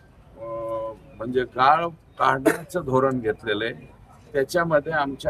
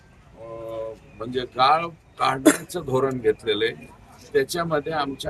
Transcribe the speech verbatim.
म्हणजे गाळ काढण्याचं धोरण घेतलेलं आहे. त्याच्यामध्ये आमच्या